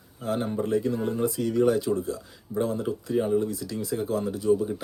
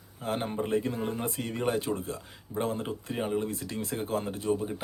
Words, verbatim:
ആ നമ്പറിലേക്ക് നിങ്ങൾ നിങ്ങളുടെ സി വികൾ അയച്ചു കൊടുക്കുക. ഇവിടെ വന്നിട്ട് ഒത്തിരി ആളുകൾ വിസിറ്റിംഗ് വിസയൊക്കെ വന്നിട്ട് ജോബ് കിട്ടാൻ